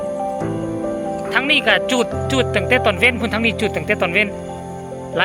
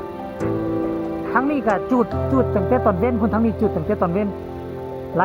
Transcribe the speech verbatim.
ทั้งนี้ก็จุดจุดตั้งแต่ตอนเว้นพุ่นทั้งนี้จุดตั้งแต่ตอนเว้น